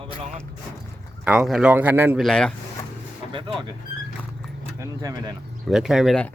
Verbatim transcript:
เอาไปลองกันเอาลองคันนั้นเป็นไรล่ะเอาเบสออกดินั่นใช่ไม่ได้เนาะเบสใช่ไม่ได้